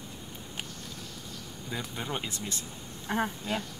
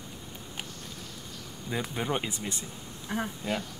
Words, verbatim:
The, the row is missing. Uh-huh. Yeah. yeah.